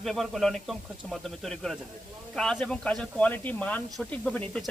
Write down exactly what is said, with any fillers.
ব্যবহার করলে অনেক কম খরচের মাধ্যমে তৈরি করা যাবে। কাজ এবং কাজের কোয়ালিটি মান সঠিকভাবে নিতে